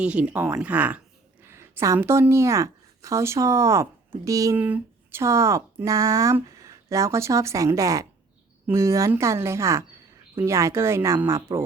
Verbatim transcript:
หินอ่อนค่ะสามต้นเนี่ยเขาชอบดินชอบน้ำแล้วก็ชอบแสงแดดเหมือนกันเลยค่ะคุณยายก็เลยนำมาปลูก